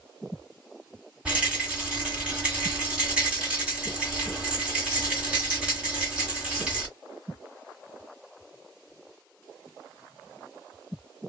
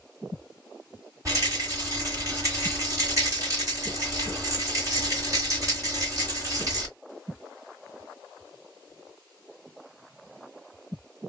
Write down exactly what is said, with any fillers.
(no speech)